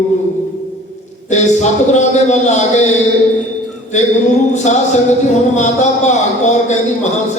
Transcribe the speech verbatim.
ਤੇ ਸਤਿਗੁਰਾਂ ਦੇ ਵੱਲ ਆ ਗਏ ਤੇ ਗੁਰੂ ਸਾਹਿਬ ਸੰਗਤ ਜੀ ਹੁਣ ਮਾਤਾ ਭਾਗ ਕੌਰ ਕਹਿੰਦੀ ਮਹਾਂ